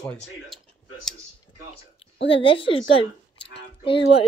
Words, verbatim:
Please. Okay, this is good. This is what